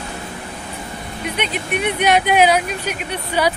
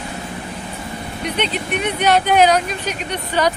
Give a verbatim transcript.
Biz de gittiğimiz yerde herhangi bir şekilde sürat